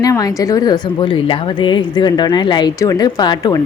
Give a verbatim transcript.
ഞാൻ വാങ്ങിച്ചാൽ ഒരു ദിവസം പോലും ഇല്ല. അതേ ഇത് കണ്ടോണേ, ലൈറ്റും ഉണ്ട് പാട്ടും ഉണ്ട്.